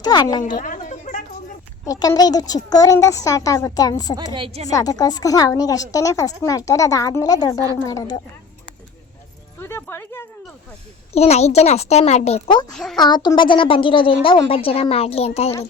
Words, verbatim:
ಅಣ್ಣಂಗೆ, ಯಾಕಂದರೆ ಇದು ಚಿಕ್ಕವರಿಂದ ಸ್ಟಾರ್ಟ್ ಆಗುತ್ತೆ ಅನಿಸುತ್ತೆ. ಸೊ ಅದಕ್ಕೋಸ್ಕರ ಅವನಿಗೆ ಅಷ್ಟೇ ಫಸ್ಟ್ ಮಾಡ್ತಾರೆ, ಅದಾದಮೇಲೆ ದೊಡ್ಡವ್ರಿಗೆ ಮಾಡೋದು. ಇದನ್ನು ಐದು ಜನ ಅಷ್ಟೇ ಮಾಡಬೇಕು. ತುಂಬ ಜನ ಬಂದಿರೋದ್ರಿಂದ ಒಂಬತ್ತು ಜನ ಮಾಡಲಿ ಅಂತ ಹೇಳಿದ್ದಾರೆ.